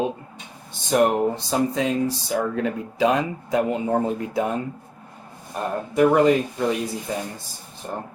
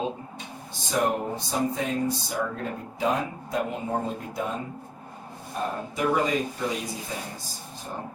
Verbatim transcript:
So some things are going to be done that won't normally be done. Uh, they're really, really easy things. So.